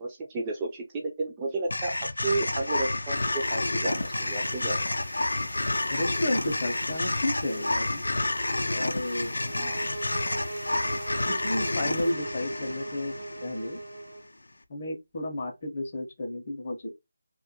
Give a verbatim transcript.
बहुत सी चीज़ें सोची थी, लेकिन मुझे लगता है अब भी हमें रेस्टोरेंट के साथ ही जाना चाहिए। आपको क्या लगता है? रेस्टोरेंट के साथ जाना ठीक रहेगा अभी। और हाँ, कुछ भी फाइनल डिसाइड करने से पहले हमें एक थोड़ा मार्केट रिसर्च करने की बहुत ज़रूरत है।